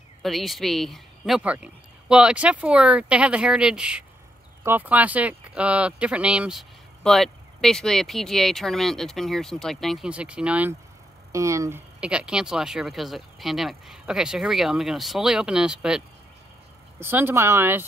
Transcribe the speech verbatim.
but it used to be no parking. Well, except for they have the Heritage Golf Classic, uh, different names, but basically a P G A tournament that's been here since like nineteen sixty-nine, and it got canceled last year because of the pandemic. Okay, so here we go. I'm going to slowly open this, but the sun to my eyes